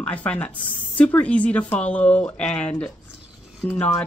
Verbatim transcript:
I find that super easy to follow and not